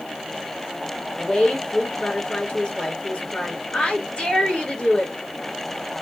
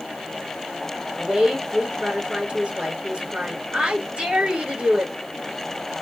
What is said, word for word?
Wave Blue Butterfly to his wife, who is crying. I dare you to do it.